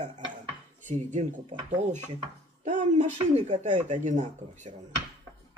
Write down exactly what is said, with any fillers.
а серединку потолще. Там машины катают одинаково все равно.